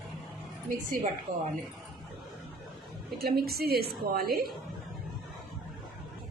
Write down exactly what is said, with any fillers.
Mixie పట్టుకోవాలి. ఇట్లా mixie చేసుకోవాలి.